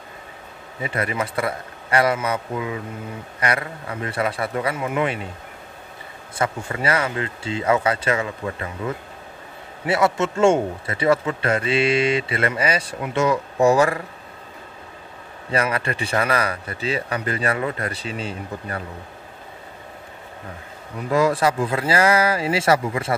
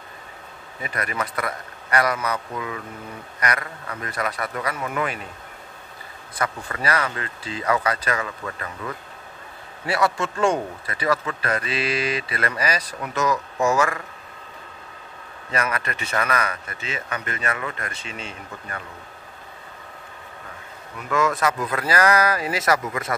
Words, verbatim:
Ini dari master L maupun R, ambil salah satu kan mono ini. Subwoofernya ambil di aux aja kalau buat dangdut. Ini output low, jadi output dari D L M S untuk power yang ada di sana. Jadi ambilnya low dari sini, inputnya low. Nah, untuk subwoofernya ini subwoofer